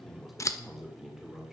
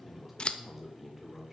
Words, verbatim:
I'm looking to rupture.